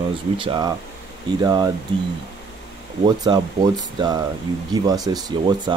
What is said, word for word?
which are either the WhatsApp bots that you give access to your WhatsApp